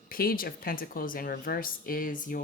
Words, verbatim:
Page of Pentacles in reverse is your